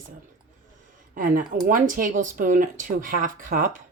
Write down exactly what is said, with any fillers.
And one tablespoon to half cup